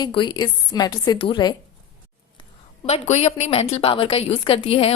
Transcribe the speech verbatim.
गुई इस मैटर से दूर रहे, बट गुई अपनी मेंटल पावर का यूज करती है